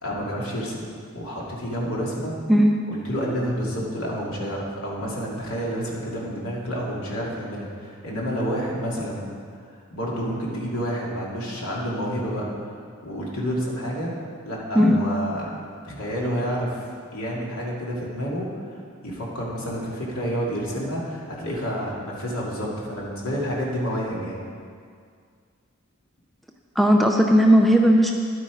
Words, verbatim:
أ ما بيعرفش يرسم وحطيتيه جنبه رسمة إمم. قُلت له قلّدها بالضبط، لأ هو مش هيعرف، أو مثلًا تخيّل رسمة كده في دماغك، لأ هو مش هيعرف يعملها. إنّما لو واحد مثلًا برضه ممكن تجيبي واحد ما عندوش عنده الموهبة بقى وقُلتِ له ارسم حاجة، لأ إمم. هو خياله هيعرف يعمل حاجة كده في دماغه، يفكّر مثلًا في فكرة يقعد يرسمها، هتلاقيه خ نفّذها بالضبط. فأنا بالنسبة لي الحاجات دي مواهب يعني. آه، أنت قصدك إنها موهبة مش